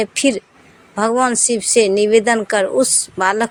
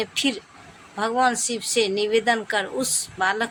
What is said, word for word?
फिर भगवान शिव से निवेदन कर उस बालक